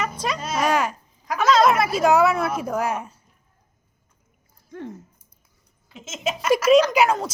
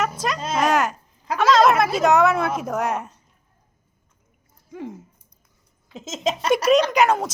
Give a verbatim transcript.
আচ্ছা হ্যাঁ আমার আবার মাখি দাও আবার মাখি দাও হ্যাঁ হুম তুই ক্রিম কেন